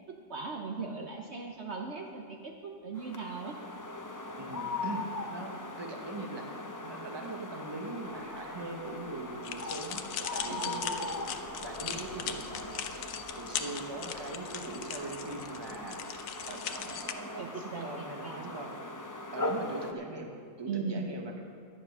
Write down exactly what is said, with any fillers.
Tức quá là mình phải ở lại xe cho vắng hết xem cái kết thúc nó như nào á. Ừm. Đó, tôi cảm thấy như là mình phải đánh một cái tâm lý mà hạ thê người tại vì tại vì hồi xưa nhớ cái cái vụ Sarandin là ở Phước Con hay là Phước Con. Ờ, đúng là chủ tịch giả nghèo, chủ tịch giả nghèo là